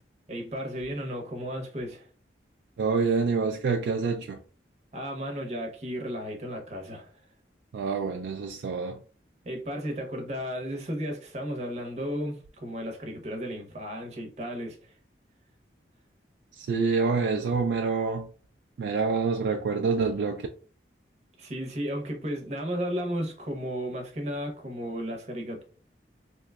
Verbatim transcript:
Ey, parce, ¿bien o no? ¿Cómo vas, pues? Todo bien, ¿y vos qué, qué has hecho? Ah, mano, ya aquí relajadito en la casa. Ah, bueno, eso es todo. Ey, parce, ¿te acuerdas de esos días que estábamos hablando como de las caricaturas de la infancia y tales? Sí, o eso, mero, meros recuerdos desbloqueados. Sí, sí, aunque pues nada más hablamos como, más que nada, como las caricaturas.